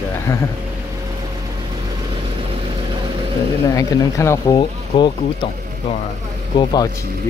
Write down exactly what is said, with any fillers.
现在可能看到活活古董，是吧？国宝级。